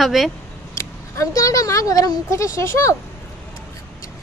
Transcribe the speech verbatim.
হবে। আমি তো একটা মা কোথাও মুখ কাছে শেষ হোক।